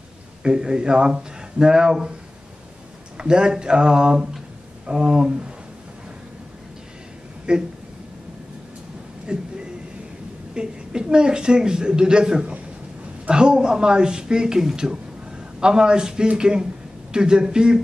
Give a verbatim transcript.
Uh, now, that uh, um, it, it it it makes things difficult. Whom am I speaking to? Am I speaking to the people